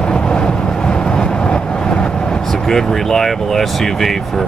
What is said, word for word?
It's a good, reliable S U V for